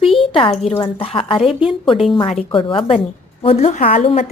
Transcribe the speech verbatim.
Sweet ಆಗಿರುವಂತಹ Arabian pudding ಮಾಡಿಕೊಡುವ ಬನ್ನಿ. ಮೊದಲು ಹಾಲು ಮತ್ತು